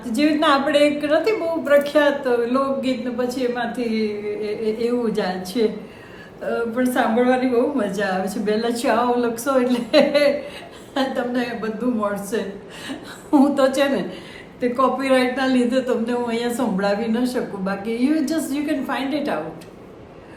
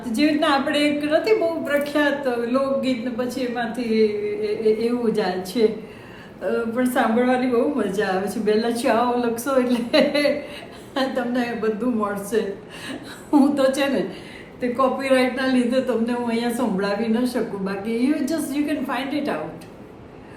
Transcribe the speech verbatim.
જે રીતના આપણે એક નથી બહુ પ્રખ્યાત લોકગીત ને પછી એમાંથી એવું જ છે પણ સાંભળવાની બહુ મજા આવે છે. પહેલાં ચાઓ લખશો એટલે તમને બધું મળશે. હું તો છે ને તે કોપીરાઇટના લીધે તમને હું અહીંયા સંભળાવી ન શકું, બાકી you just you can find it out.